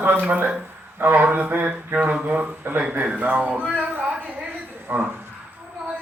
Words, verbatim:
ಮೇಲೆ ನಾವು ಅವ್ರ ಜೊತೆ ಕೇಳೋದು ಎಲ್ಲ ಇದ್ದೇ ಇದೆ ನಾವು.